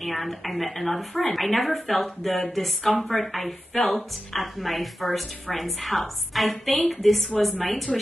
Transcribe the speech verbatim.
and I met another friend. I never felt the discomfort I felt at my first friend's house. I think this was my intuition